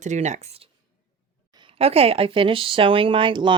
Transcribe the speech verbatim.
to do next. Okay, I finished sewing my line.